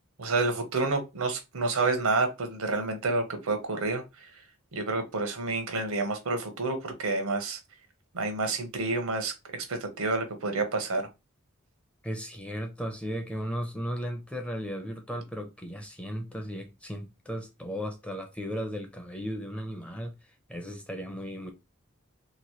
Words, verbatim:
O sea, del futuro no, no, s- no sabes nada, pues de realmente lo que puede ocurrir. Yo creo que por eso me inclinaría más por el futuro, porque hay más, hay más intriga, más expectativa de lo que podría pasar. Es cierto, así de que unos, unos lentes de realidad virtual, pero que ya sientas y ya sientas todo, hasta las fibras del cabello de un animal. Eso sí estaría muy, muy